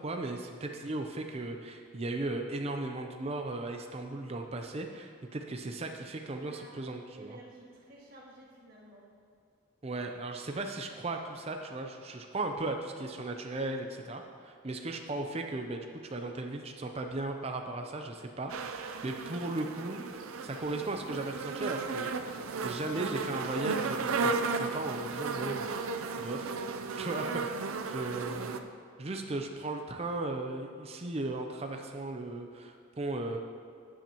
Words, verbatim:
Quoi, mais c'est peut-être lié au fait qu'il y a eu euh, énormément de morts euh, à Istanbul dans le passé, et peut-être que c'est ça qui fait que l'ambiance est pesante, tu vois. Énergie très chargée finalement. Ouais, alors je sais pas si je crois à tout ça, tu vois, je, je crois un peu à tout ce qui est surnaturel, et cetera. Mais est-ce que je crois au fait que bah, du coup tu vas dans telle ville, tu te sens pas bien par rapport à ça, je sais pas. Mais pour le coup, ça correspond à ce que j'avais ressenti, alors que jamais j'ai fait un voyage de cinq ans en me disant, ouais, tu vois, euh, juste je prends le train euh, ici euh, en traversant le pont. Euh,